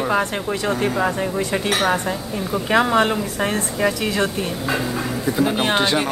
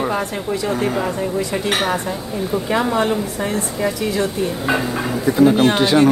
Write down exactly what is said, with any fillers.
पास है, कोई चौथी पास है, कोई छठी पास है, इनको क्या मालूम साइंस क्या चीज होती है। कितना कंपटीशन